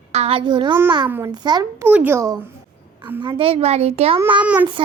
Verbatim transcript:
আজ হলো মা মনসার পুজো। আমাদের বাড়িতেও মা মনসা